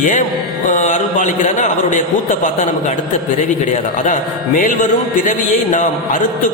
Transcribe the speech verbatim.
ஏன் அருள் பாலிக்கிறான்னா அவருடைய கூத்தை பார்த்தா நமக்கு அடுத்த பிறவி கிடையாது. அதான் மேல்வரும் பிறவியை நாம் அறுத்து